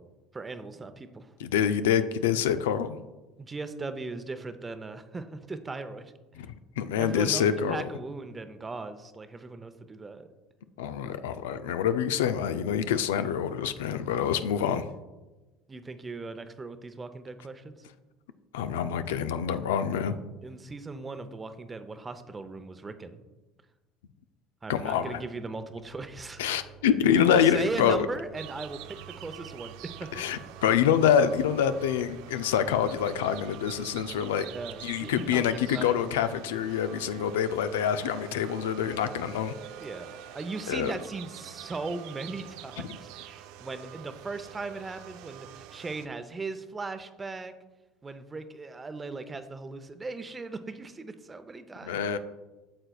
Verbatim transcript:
For animals, not people. You did, you did, you did say Carl. G S W is different than uh, the thyroid. The man did say Carl. Pack a wound and gauze, like everyone knows to do that. All right, all right, man. Whatever you say, man. You know you can slander all this, man. But uh, let's move on. You think you're an expert with these Walking Dead questions? I mean, I'm not getting nothing that wrong, man. In season one of The Walking Dead, what hospital room was Rick in? I'm Come not on, gonna man. give you the multiple choice. you, you know that you say know, a number, and I will pick the closest one. Bro, you know that you know that thing in psychology, like cognitive dissonance, where like yeah. you, you could be in like you could go to a cafeteria every single day, but like they ask you how many tables are there, you're not gonna know. Yeah, uh, you've seen yeah. that scene so many times. When the first time it happens, when Shane has his flashback, when Rick uh, like has the hallucination, like you've seen it so many times. Man.